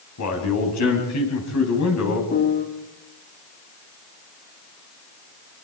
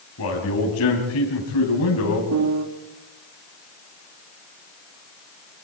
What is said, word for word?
Why, the old gent peeping through the window.